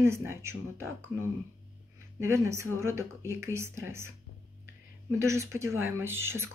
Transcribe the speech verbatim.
Не знаю, чому так, ну, мабуть, свого роду якийсь стрес. Ми дуже сподіваємось, що